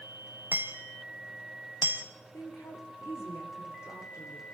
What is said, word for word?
Think how easy I could have dropped him.